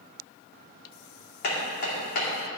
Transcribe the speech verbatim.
(no speech)